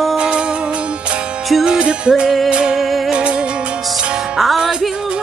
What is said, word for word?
to the place I belong.